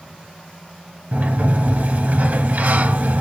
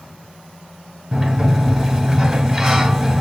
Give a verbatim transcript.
(no speech)